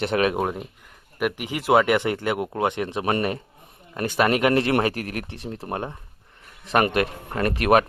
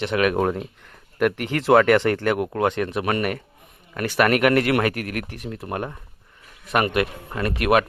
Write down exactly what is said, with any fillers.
त्या सगळ्या गवळणी, तर ती हीच वाटे असं इथल्या गोकुळवासियांचं म्हणणं आहे. आणि स्थानिकांनी जी माहिती दिली तीच मी तुम्हाला सांगतो आहे. आणि ती वाट